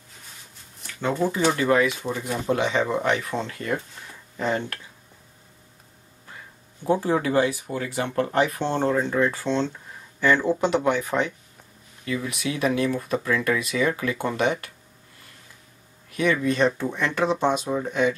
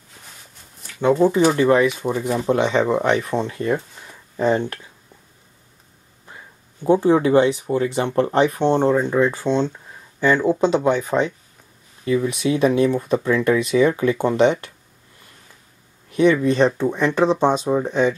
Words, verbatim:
Now go to your device. For example, I have an iPhone here, and go to your device, for example iPhone or Android phone, and open the Wi-Fi. You will see the name of the printer is here. Click on that. Here we have to enter the password at